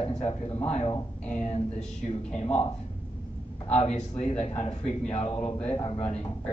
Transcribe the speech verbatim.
Seconds after the mile, and the shoe came off. Obviously, that kind of freaked me out a little bit. I'm running